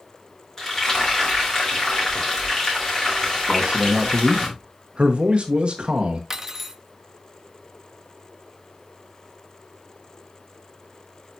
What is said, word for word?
What should I not believe? Her voice was calm.